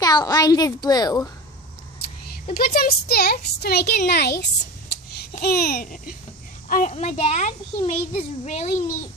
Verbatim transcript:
outlines is blue. We put some sticks to make it nice. And our, my dad, he made this really neat